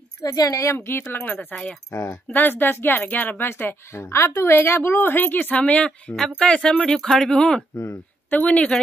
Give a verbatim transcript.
हम गीत लगा था साया दस दस ग्यारह ग्यारह बजते अब तो होएगा बोलो है कि समय अब कई समय खड़ भी हूं तो वो नहीं